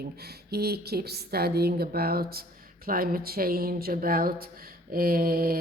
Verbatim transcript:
He keeps studying about climate change, about uh,